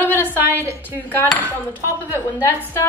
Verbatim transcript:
A little bit of side to garnish on the top of it when that's done.